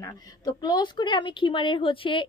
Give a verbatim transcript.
না। তো ক্লোজ করে আমি খিমারের হচ্ছে